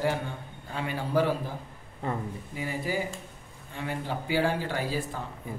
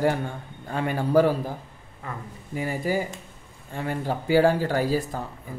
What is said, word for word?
సరే అన్న, ఆమె నంబర్ ఉందా? నేనైతే ఆమెను రప్పియడానికి ట్రై చేస్తాను.